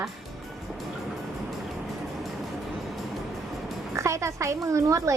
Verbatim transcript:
ใครจะใช้มือนวดเลย